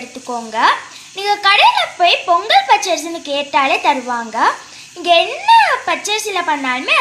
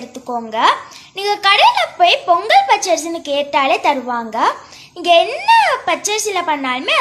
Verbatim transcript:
எடுத்துக்கோங்க. நீங்கள் கடையில் போய் பொங்கல் பச்சரிசின்னு கேட்டாலே தருவாங்க. இங்கே என்ன பச்சரிசியில் பண்ணாலுமே